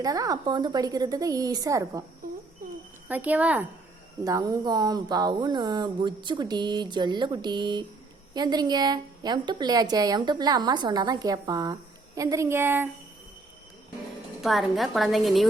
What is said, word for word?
தான் அப்போ வந்து படிக்கிறதுக்கு ஈஸியாக இருக்கும். ஓகேவா? தங்கம், பவுனு, புச்சுக்குட்டி, ஜெல்லக்குட்டி, எந்திரிங்க. எம்ட்டு பிள்ளையாச்சே, எம்ட்டு பிள்ளை அம்மா சொன்னாதான் கேட்பான். எந்திரிங்க. பாருங்க குழந்தைங்க நியூ